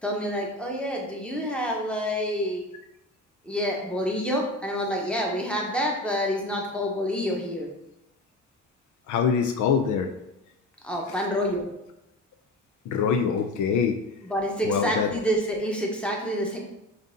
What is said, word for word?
told me like, oh yeah, do you have like, yeah, bolillo? And I was like, yeah, we have that, but it's not called bolillo here. How it is called there? Oh, pan rollo. Rollo, okay. But it's Well, exactly that the sa- it's exactly the same.